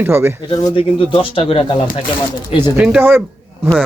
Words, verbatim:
হবে। এটার মধ্যে কিন্তু দশটা করে কালার থাকে আমাদের। এই যে প্রিন্টটা হয় হ্যাঁ